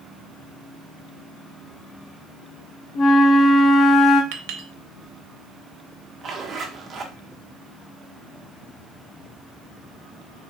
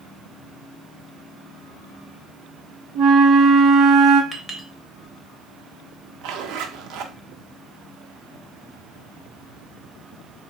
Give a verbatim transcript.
(no speech)